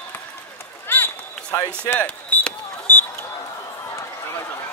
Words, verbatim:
Tight shit.